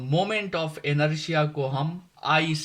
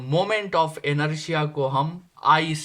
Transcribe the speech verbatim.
moment of inertia को हम आई